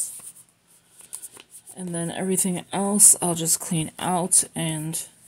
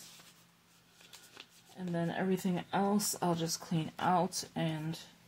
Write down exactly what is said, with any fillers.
And then everything else I'll just clean out and